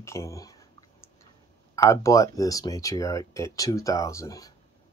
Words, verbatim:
King. I bought this matriarch at two thousand dollars.